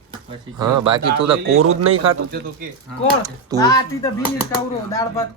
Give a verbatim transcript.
હા બાકી તું તો કોરું જ નહીં ખાતું. કોણ? આ તી તો ભીની કાવરો દાળ ભાત